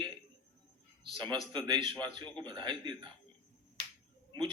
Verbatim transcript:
समस्त देशवासियों को बधाई देता हूँ।